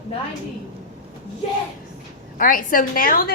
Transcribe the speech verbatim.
ninety. Yes. All right, so now that